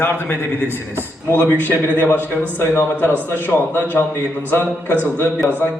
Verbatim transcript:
yardım edebilirsiniz. Muğla Büyükşehir Belediye Başkanımız Sayın Ahmet Aras da şu anda canlı yayınımıza katıldı. Birazdan